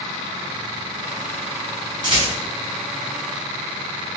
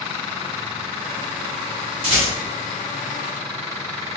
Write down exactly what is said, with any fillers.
(no speech)